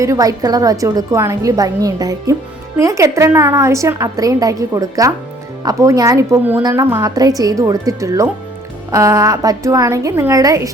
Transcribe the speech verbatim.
ഒരു white colour വെച്ച് കൊടുക്കുകയാണെങ്കിൽ ഭംഗി ഉണ്ടായിരിക്കും. നിങ്ങൾക്ക് എത്ര എണ്ണമാണോ ആവശ്യം അത്രയും ഉണ്ടാക്കി കൊടുക്കാം. അപ്പോൾ ഞാനിപ്പോൾ മൂന്നെണ്ണം മാത്രമേ ചെയ്ത് കൊടുത്തിട്ടുള്ളൂ. പറ്റുവാണെങ്കിൽ നിങ്ങളുടെ